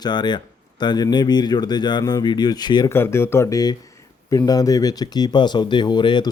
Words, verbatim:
ਜਾ ਰਿਹਾ। ਤਾਂ ਜਿੰਨੇ ਵੀਰ ਜੁੜਦੇ ਜਾਣ ਵੀਡੀਓ ਸ਼ੇਅਰ ਕਰ ਦਿਓ। ਤੁਹਾਡੇ ਪਿੰਡਾਂ ਦੇ ਵਿੱਚ ਕੀ ਭਾਅ ਸੌਦੇ ਹੋ ਰਹੇ ਆ।